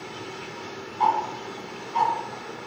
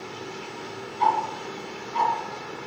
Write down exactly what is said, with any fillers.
(no speech)